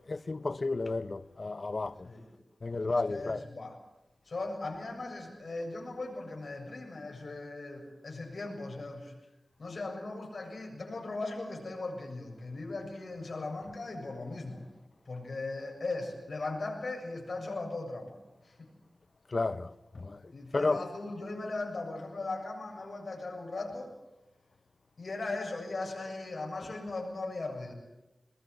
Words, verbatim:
es imposible verlo a, abajo, en el valle. Es, claro. Bueno, son, a mí además, es, eh, yo me voy porque me deprime ese, ese tiempo, o sea, no sé, a mí me gusta aquí, tengo otro vasco que está igual que yo, que vive aquí en Salamanca y por lo mismo, porque es levantarte y estar solo a todo trapo. Claro. Y pero azul, yo hoy me he levantado, por ejemplo, de la cama, me he vuelto a echar un rato y era eso, ya sé, además hoy no, no había red.